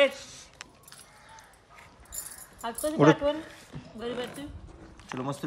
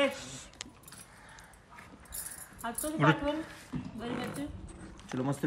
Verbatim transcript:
चलो मस्त